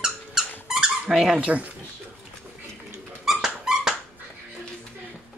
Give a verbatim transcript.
Hi, Hunter.